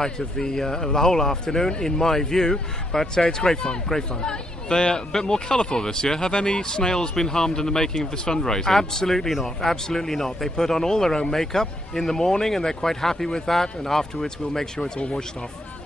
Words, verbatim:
Of the uh, of the whole afternoon, in my view, but uh, it's great fun, great fun. They're a bit more colourful this year. Have any snails been harmed in the making of this fundraising? Absolutely not, absolutely not. They put on all their own makeup in the morning and they're quite happy with that, and afterwards we'll make sure it's all washed off.